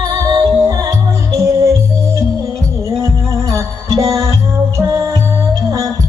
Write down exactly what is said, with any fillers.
ดาวฟ้า